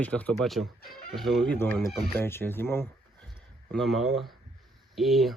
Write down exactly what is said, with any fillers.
Хто бачив можливо відео, не пам'ятаю, чи я знімав, вона мала. І